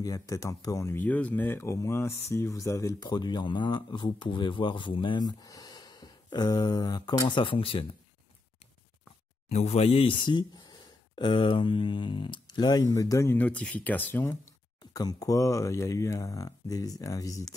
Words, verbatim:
est peut-être un peu ennuyeuse, mais au moins si vous avez le produit en main, vous pouvez voir vous-même euh, comment ça fonctionne. Donc vous voyez ici, euh, là il me donne une notification comme quoi il euh, y a eu un, des, un visiteur.